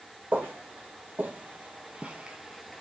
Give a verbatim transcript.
(no speech)